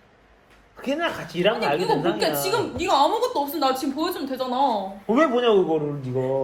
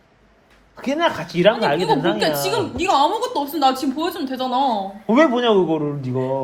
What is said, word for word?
그냥 같이 일한 거 알게 된다. 지금 네가 아무것도 없으면 나 지금 보여주면 되잖아. 왜 보냐고 이거를 네가.